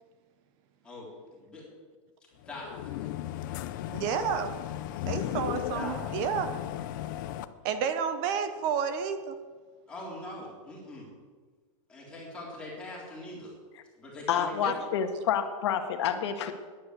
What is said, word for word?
Oh, stop. Yeah, they showing some. Yeah, and they don't beg for it either. Oh no, mm-mm. And can't talk to their pastor neither. But they I watch this Prophet. I bet you